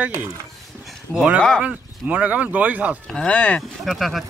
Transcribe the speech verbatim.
কি মনে করেন মনে করেন দই খাচ্ছে হ্যাঁ